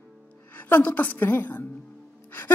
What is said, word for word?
La notas crean.